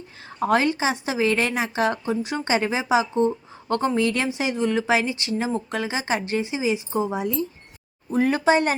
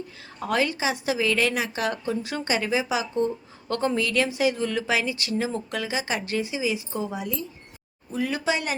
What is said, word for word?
Oil కాస్త వేడైనాక కొంచెం కరివేపాకు, ఒక మీడియం సైజ్ ఉల్లిపాయని చిన్న ముక్కలుగా కట్ చేసి వేసుకోవాలి. ఉల్లిపాయలు